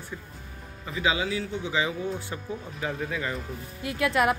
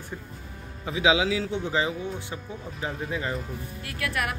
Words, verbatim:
फिर अभी डाला नहीं इनको गायों को सबको, अब डाल देते हैं गायों को भी। ये क्या चारा